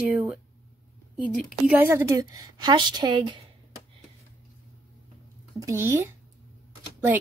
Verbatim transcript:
do, you, do, you guys have to do hashtag B, like,